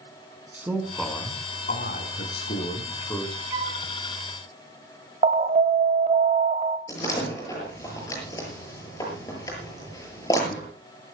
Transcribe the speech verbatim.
So far, I have scored first.